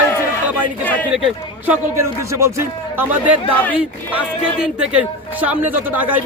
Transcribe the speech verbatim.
বাহিনীকে সাক্ষী রেখে সকলকে উদ্দেশ্যে বলছি, আমাদের দাবি আজকের দিন থেকে সামনে যত আগায়